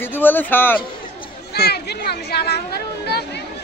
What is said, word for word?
দিদি বলে স্যার